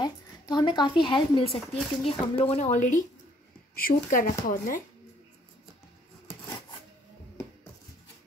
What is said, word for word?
है तो हमें काफ़ी हेल्प मिल सकती है, क्योंकि हम लोगों ने ऑलरेडी शूट कर रखा होता है।